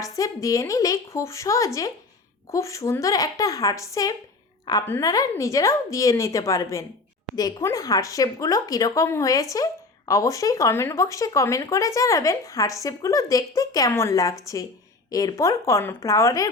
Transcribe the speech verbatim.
Heart shape দিয়ে নিলেই খুব সহজে খুব সুন্দর একটা হার্ট শেপ আপনারা নিজেরাও দিয়ে নিতে পারবেন। দেখুন হার্ট শেপগুলো কীরকম হয়েছে, অবশ্যই কমেন্ট বক্সে কমেন্ট করে জানাবেন হার্ট শেপগুলো দেখতে কেমন লাগছে। এরপর কর্নফ্লাওয়ারের